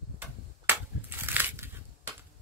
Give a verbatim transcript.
(no speech)